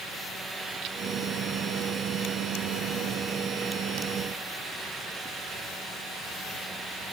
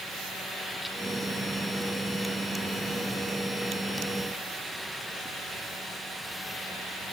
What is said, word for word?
(no speech)